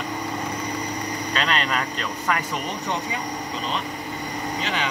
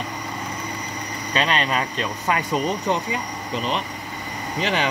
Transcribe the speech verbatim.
Cái này là kiểu sai số cho phép của nó, nghĩa là